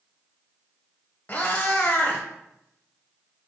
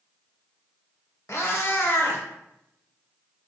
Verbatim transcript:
Ah!